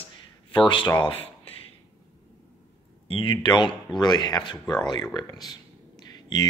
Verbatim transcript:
First off, you don't really have to wear all your ribbons. You